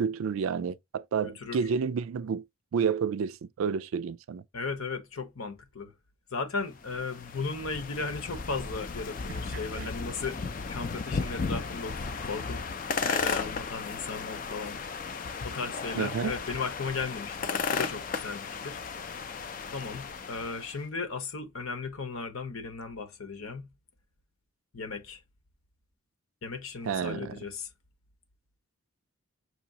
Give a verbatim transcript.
götürür yani. Hatta Götürür. gecenin birini bu bu yapabilirsin. Öyle söyleyeyim sana. Evet evet, çok mantıklı. Zaten e, bununla ilgili hani çok fazla yaratılmış şey var. Hani nasıl kamp ateşinin etrafında oturup korkup hikayeler anlatan insanlar falan. O tarz Hı şeyler. hı. Evet, benim aklıma gelmemişti. Bu da çok güzel bir fikir. Tamam. E, şimdi asıl önemli konulardan birinden bahsedeceğim. Yemek. Yemek işini nasıl He. halledeceğiz?